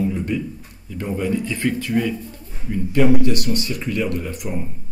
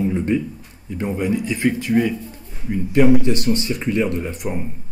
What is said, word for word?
angle B, et bien on va effectuer une permutation circulaire de la forme